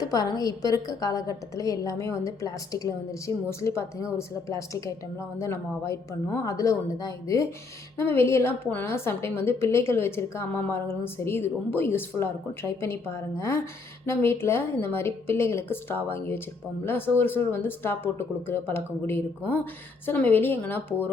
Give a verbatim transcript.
அடுத்து பாருங்கள், இப்போ இருக்க காலகட்டத்தில் எல்லாமே வந்து பிளாஸ்டிக்கில் வந்துருச்சு. மோஸ்ட்லி பார்த்திங்கன்னா ஒரு சில பிளாஸ்டிக் ஐட்டம்லாம் வந்து நம்ம அவாய்ட் பண்ணோம். அதில் ஒன்று தான் இது. நம்ம வெளியெல்லாம் போனோன்னா சம்டைம் வந்து பிள்ளைகள் வச்சுருக்க அம்மாமார்களும் சரி, இது ரொம்ப யூஸ்ஃபுல்லாக இருக்கும். ட்ரை பண்ணி பாருங்கள். நம்ம வீட்டில் இந்த மாதிரி பிள்ளைகளுக்கு ஸ்ட்ரா வாங்கி வச்சுருப்போம்ல, ஸோ ஒரு சிலர் வந்து ஸ்ட்ரா போட்டு கொடுக்குற பழக்கம் கூட இருக்கும். ஸோ நம்ம வெளியே எங்கன்னா போகிறோம்